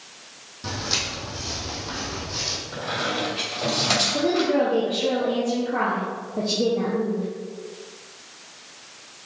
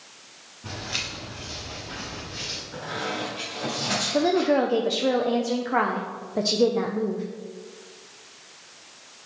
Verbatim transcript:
The little girl gave a shrill answering cry, but she did not move.